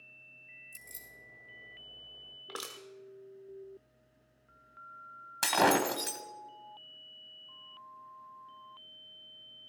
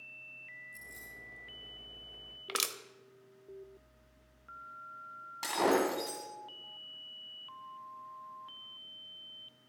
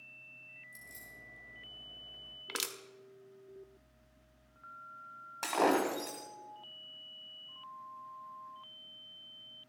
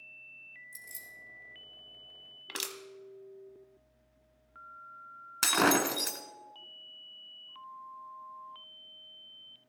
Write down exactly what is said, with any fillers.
(no speech)